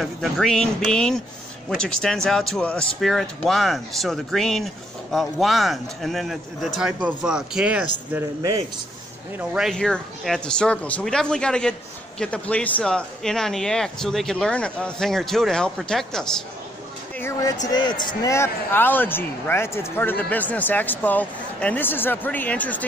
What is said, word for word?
The green bean, which extends out to a, a spirit wand. So the green uh, wand, and then the, the type of uh, cast that it makes, you know, right here at the circle. So we definitely got to get get the police uh, in on the act so they could learn a, a thing or two to help protect us. Here we're at today at Snapology, right? It's part of the Business Expo, and this is a pretty interesting